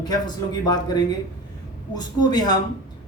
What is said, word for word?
मुख्य फसलों की बात करेंगे, उसको भी हम